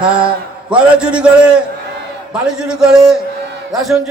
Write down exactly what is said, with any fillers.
কয়লা চুরি করে, বালি চুরি করে, রেশন